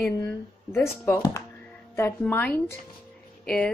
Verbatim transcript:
in this book that mind is